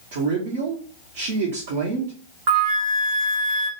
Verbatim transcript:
Trivial? She exclaimed.